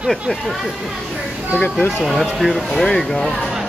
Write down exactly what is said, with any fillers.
Look at this one. That's beautiful. There you go.